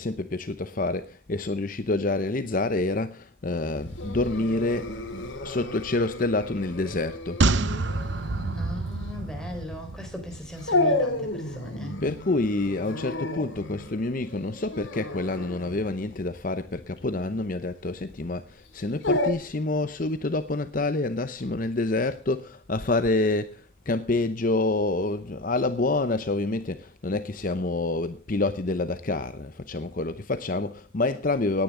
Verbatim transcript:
sempre piaciuta fare e sono riuscito già a realizzare era eh, dormire sotto il cielo stellato nel deserto. Ah, bello, questo penso sia un sogno di tante persone. Per cui a un certo punto questo mio amico, non so perché quell'anno non aveva niente da fare per Capodanno, mi ha detto: senti, ma se noi partissimo subito dopo Natale e andassimo nel deserto a fare campeggio alla buona, cioè ovviamente non è che siamo piloti della Dakar, facciamo quello che facciamo, ma entrambi avevamo